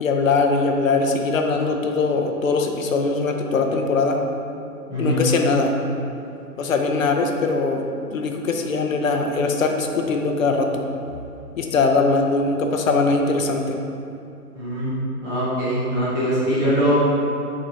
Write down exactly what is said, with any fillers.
y hablar y hablar y seguir hablando todo, todos los episodios durante toda la temporada. Y nunca hacían nada. O sea, había naves, pero lo único que hacían era, era estar discutiendo cada rato y estar hablando y nunca pasaba nada interesante. Mm, ok, no, digo, es que yo lo